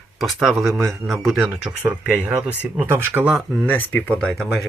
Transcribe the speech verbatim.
Поставили ми на будиночок сорок п'ять градусів. Ну там шкала не співпадає, там майже